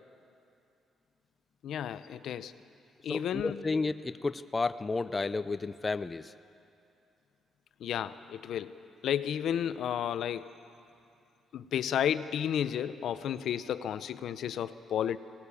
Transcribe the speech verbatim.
Yeah, it is. So you're Even, saying it, it could spark more dialogue within families. yeah, it will. Like, even, uh, like, beside teenager often face the consequences of politics